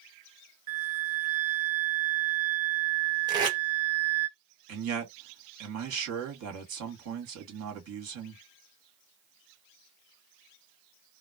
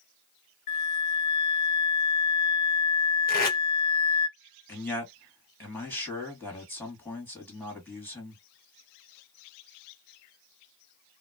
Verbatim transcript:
And yet, am I sure that at some points I did not abuse him?